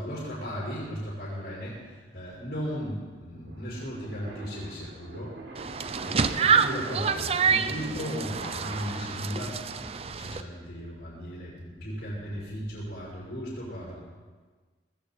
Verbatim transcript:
La nostra Paghi, il nostro Paghi Bene, eh, non, nessuno ti garantisce che sia quello. Ah! Oh, I'm sorry! Più che al beneficio, guarda il gusto, guarda